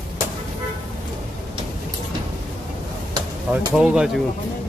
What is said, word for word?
아, 더워가지고.